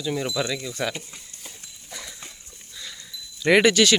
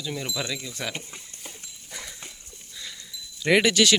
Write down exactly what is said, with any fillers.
కొంచెం మీరు బర్రెకి ఒకసారి రేట్ వచ్చేసి